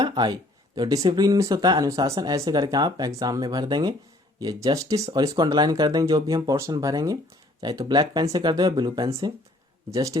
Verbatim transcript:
आई। तो discipline means होता है अनुशासन, ऐसे करके आप एग्जाम में भर देंगे। ये जस्टिस, और इसको अंडरलाइन कर देंगे जो भी हम पोर्शन भरेंगे, चाहे तो ब्लैक पेन से कर दो या ब्लू पेन से। जस्टिस